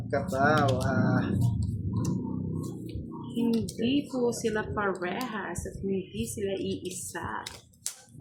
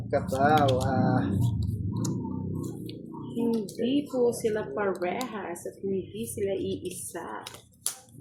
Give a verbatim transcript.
Kakao, ah. Hindi po sila parehas at hindi sila iisa.